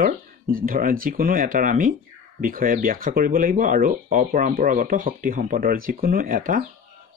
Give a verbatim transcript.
যিকোনো এটাৰ আমি বিষয়ে ব্যাখ্যা কৰিব লাগিব আৰু অপৰম্পৰাগত শক্তি সম্পদৰ যিকোনো এটা